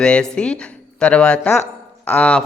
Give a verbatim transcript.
వేసి తర్వాత